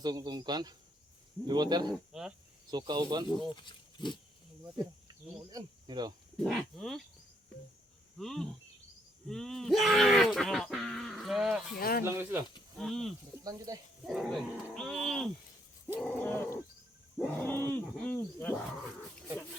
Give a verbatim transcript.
Tung tung kan, di water, suka uban, di water, ini loh. Hmm, hmm, hmm, lang guys lang. Hmm, lanjut deh. Hmm, hmm, hmm.